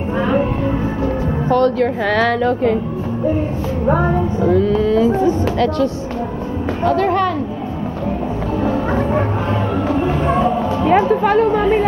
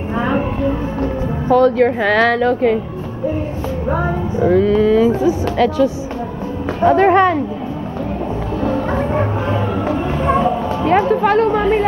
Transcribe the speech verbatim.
Hold your hand, okay. Mm, just, it's just other hand. You have to follow mommy.